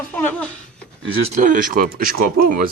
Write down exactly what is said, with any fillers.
Is juste là, là je crois, je crois pas, on va